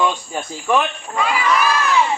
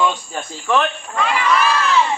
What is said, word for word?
Terus dia sikut.